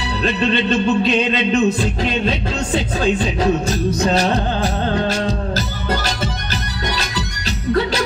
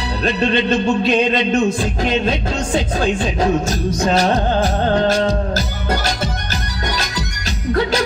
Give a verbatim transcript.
red red బుగ్గే red సిక్కే red sex why Z చూసా